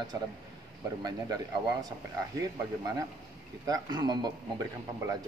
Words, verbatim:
Cara bermainnya dari awal sampai akhir, bagaimana kita memberikan pembelajaran.